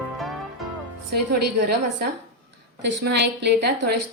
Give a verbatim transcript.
so थोड़ी गरम आसा तशें म्हण हांव एक प्लेटार थोडें